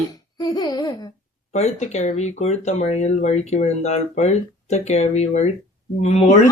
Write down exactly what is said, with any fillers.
பழுத்த கிழவி கொழுத்த மழையில் வழுக்கி விழுந்தாள். பழுத்த கிழவி வழு